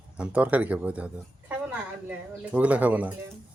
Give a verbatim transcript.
তরকারি খাবো দাদা, ওগুলো খাবো না।